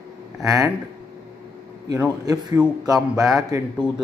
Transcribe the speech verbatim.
and you know if you come back into